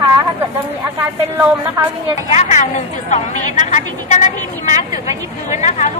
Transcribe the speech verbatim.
ถ้าเกิดจะมีอาการเป็นลมนะคะวิ่งระยะห่าง หนึ่งจุดสอง เมตรนะคะจริงๆเจ้าหน้าที่มีมาร์กจุดไว้ที่พื้นนะคะ